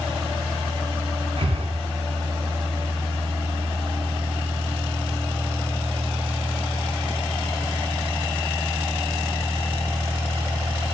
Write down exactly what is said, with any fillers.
(no speech)